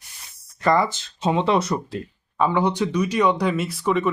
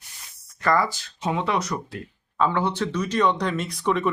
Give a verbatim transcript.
কাজ, ক্ষমতা ও শক্তি। আমরা হচ্ছে দুইটি অধ্যায় মিক্স করে করে